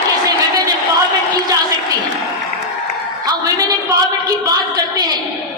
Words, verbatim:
कैसे women empowerment की जा सकती है। हम विमेन एम्पावरमेंट की बात करते हैं